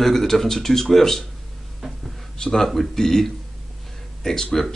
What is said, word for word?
Now get the difference of two squares. So that would be x squared